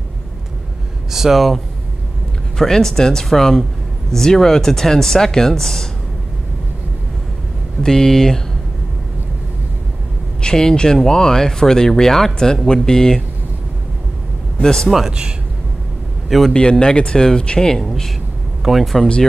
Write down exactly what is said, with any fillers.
So, for instance, from zero to ten seconds, the change in y for the reactant would be this much. It would be a negative change going from zero